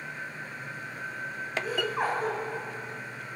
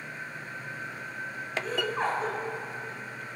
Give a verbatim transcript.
(no speech)